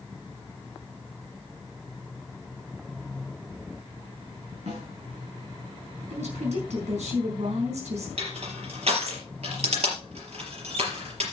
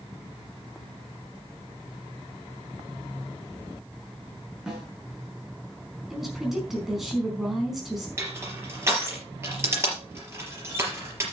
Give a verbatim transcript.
It was predicted that she would rise to...